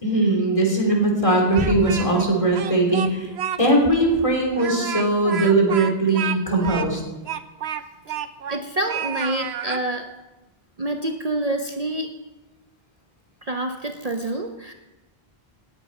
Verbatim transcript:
Mhm. The cinematography was also breathtaking. Every frame was so deliberately composed. It felt like a meticulously crafted puzzle.